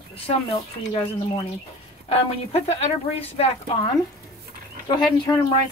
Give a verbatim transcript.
some milk for you guys in the morning. Um, when you put the udder briefs back on, go ahead and turn them right